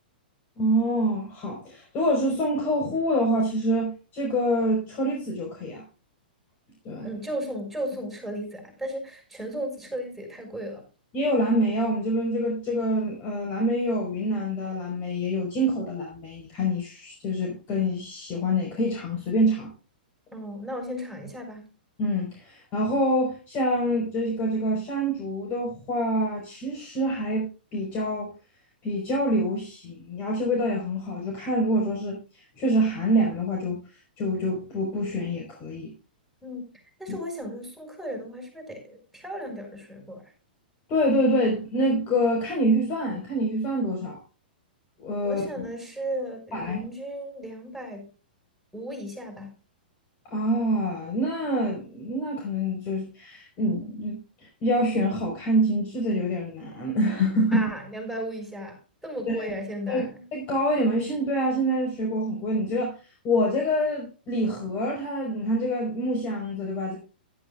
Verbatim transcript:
哦，好。如果是送客户的话，其实这个车厘子就可以啊，对吧？嗯，就送就送车厘子啊，但是全送车厘子也太贵了。也有蓝莓啊，我们这边这个这个呃蓝莓有云南的蓝莓，也有进口的蓝莓，你看你是就是更喜欢的也可以尝，随便尝。哦，那我先尝一下吧。嗯，然后像这个这个山竹的话，其实还比较比较流行，而且味道也很好，就看如果说是确实寒凉的话就，就就不不选也可以。嗯，但是我想着送客人的话，是不是得漂亮点儿的水果儿啊？对对对，那个看你预算，看你预算多少。呃，我想的是人百均两百五以下吧。啊，那那可能就是，嗯，嗯要选好看精致的有点难。啊，两百五以下，这么贵啊！现对，在。再高一点嘛，现对啊，现在水果很贵。你这个我这个礼盒儿它，你看这个木箱子对吧？